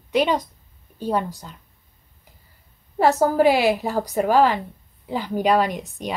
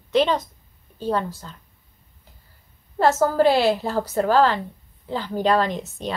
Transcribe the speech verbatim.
enteros iban a usar. Los hombres las observaban, las miraban y decían: